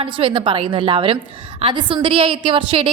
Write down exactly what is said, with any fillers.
കാണിച്ചു എന്ന് പറയുന്നു എല്ലാവരും. അതിസുന്ദരിയായ എത്തിയ വർഷയുടെ